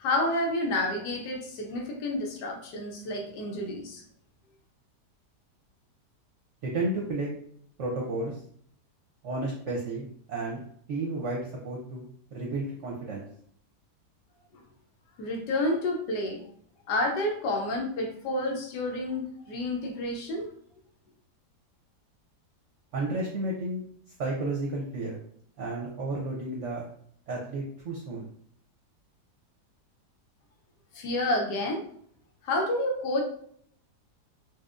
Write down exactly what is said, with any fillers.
How have you navigated significant disruptions like injuries? Return to play protocols, honest pacing, and team wide support to rebuild confidence. Return to play. Are there common pitfalls during reintegration? Underestimating psychological fear and overloading the athlete too soon. Fear again? How do you coach?